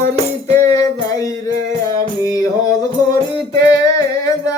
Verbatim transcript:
করিতে যাই রে আমি হজ করিতে